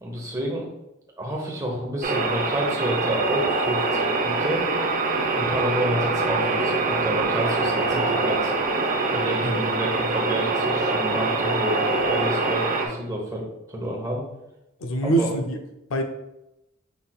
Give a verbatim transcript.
Und deswegen hoffe ich auch ein bisschen über Karlsruhe auch fünfzehn Punkte und Paderborn hatte zweiundfünfzig Punkte, aber Karlsruhe ist halt siebter Platz. Und der individuellen Vergleich zwischen Magdeburg und Elversberg Düsseldorf verloren haben. Also müssen die bei